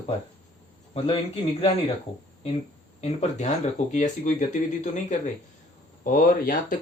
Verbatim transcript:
पर, मतलब इनकी निगरानी रखो, इन इन पर ध्यान रखो कि ऐसी कोई गतिविधि तो नहीं कर रहे। और यहाँ तक